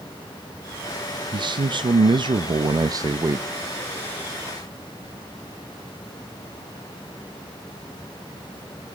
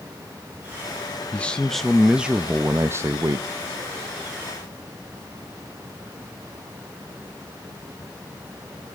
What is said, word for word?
He seems so miserable when I say wait.